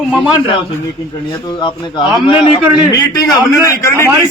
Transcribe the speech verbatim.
मान रहा हूँ मीटिंग करनी है तो आपने कहा हमने नहीं करनी मीटिंग, हमने नहीं करनी। हमारी